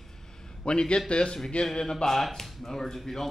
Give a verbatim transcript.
When you get this, if you get it in a box, in other words, if you don't